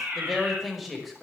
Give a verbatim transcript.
the very thing she exclaimed.